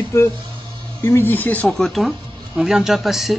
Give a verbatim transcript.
peut humidifier son coton. On vient déjà passer